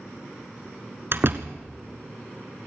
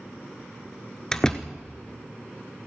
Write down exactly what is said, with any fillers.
(no speech)